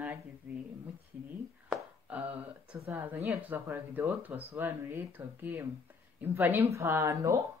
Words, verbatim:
mwagize mukiri tuzaza nyine tuzakora video tubasobanurire tubabwiye imva n'imvano